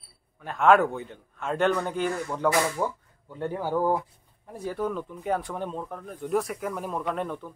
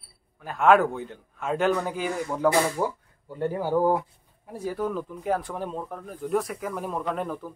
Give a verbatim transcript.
মানে হাৰ্ড হ'ব এইডাল হাৰ্ডেল মানে কি বদলাব লাগিব বদলাই দিম আৰু মানে যেহেতু নতুনকৈ আনছোঁ মানে মোৰ কাৰণে যদিও ছেকেণ্ড মানে মোৰ কাৰণে নতুন